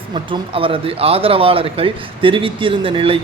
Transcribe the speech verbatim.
மற்றும் அவரது ஆதரவாளர்கள் தெரிவித்திருந்த நிலையில்